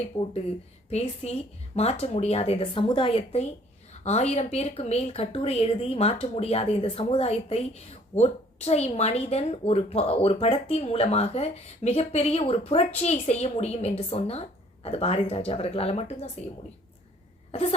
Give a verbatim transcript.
போட்டு பேசி மாற்ற முடியாத இந்த சமுதாயத்தை, ஆயிரம் பேருக்கு மேல் கட்டுரை எழுதி மாற்ற முடியாத இந்த சமுதாயத்தை ஒற்றை மனிதன் ஒரு ஒரு படத்தின் மூலமாக மிகப்பெரிய ஒரு புரட்சியை செய்ய முடியும் என்று சொன்னால் அது பாரதிராஜா அவர்களால் மட்டும்தான் செய்ய முடியும். அது